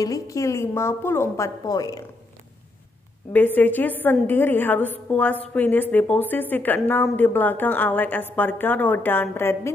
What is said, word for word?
memiliki lima puluh empat poin. B C G sendiri harus puas finish di posisi keenam di belakang Alex Espargaro dan Brad